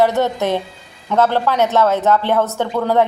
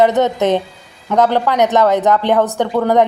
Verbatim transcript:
जळते. मग आपलं पाण्यात लावायचं. आपली हौस तर पूर्ण झाली.